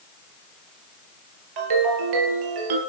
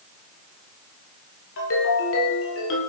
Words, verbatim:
(no speech)